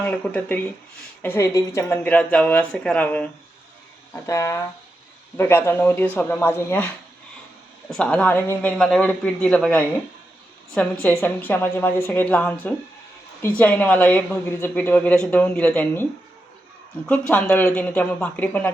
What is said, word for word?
चांगलं कुठंतरी अशा देवीच्या मंदिरात जावं, असं करावं. आता बघा, आता नऊ दिवस आपलं माझ्या ह्या लहान मी मला एवढं पीठ दिलं बघा. हे समीक्षा आहे. समीक्षा म्हणजे माझे सगळे लहानसून, तिच्या आईने मला एक भगरीचं पीठ वगैरे असं दळून दिलं त्यांनी. खूप छान दळलं तिने, त्यामुळे भाकरी पण